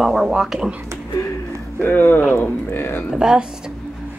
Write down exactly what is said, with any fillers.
while we're walking. Oh man. The best.